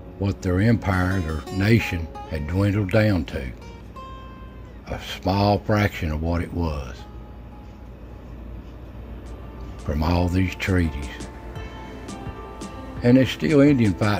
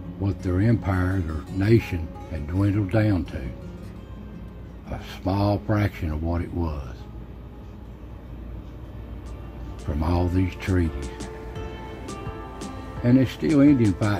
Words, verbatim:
what their empire, their nation had dwindled down to. A small fraction of what it was from all these treaties. And there's still Indian fighting